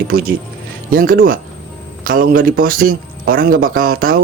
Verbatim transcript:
dipuji. Yang kedua, kalau nggak diposting, orang nggak bakal tahu